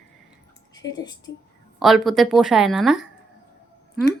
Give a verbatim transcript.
অল্পতে পোষায় না, না? হুম